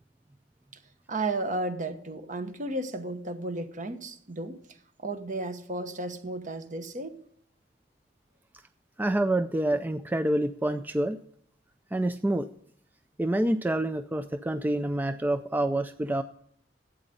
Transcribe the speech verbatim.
I have heard that too. I'm curious about the bullet trains, though. Are they as fast as smooth as they say? I have heard they are incredibly punctual and smooth. Imagine traveling across the country in a matter of hours without